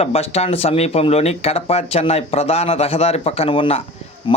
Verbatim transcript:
bus stand సమీపంలోని కడప చెన్నై ప్రధాన రహదారి పక్కన ఉన్న